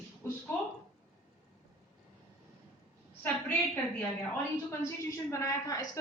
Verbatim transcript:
उसको सेपरेट कर दिया गया और ये जो कॉन्स्टिट्यूशन बनाया था इसका